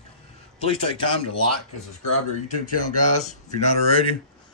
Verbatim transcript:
Please take time to like and subscribe to our YouTube channel, guys, if you're not already.